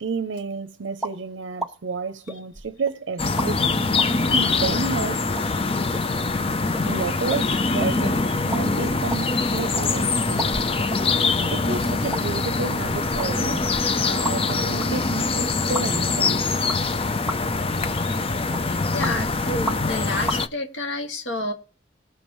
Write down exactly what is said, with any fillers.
Emails, messaging apps, voice notes replaced everything. Then now letters, voice messages, and even emails replacing the beautiful understanding of conversations we still enjoy. Yeah, true. The last letter I saw